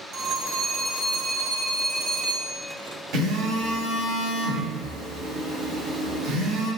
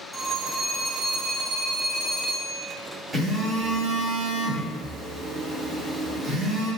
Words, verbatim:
(no speech)